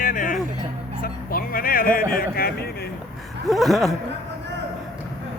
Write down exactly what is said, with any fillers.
เนี่ยสักป๋องมาแน่เลยเนี่ยอาการนี้นี่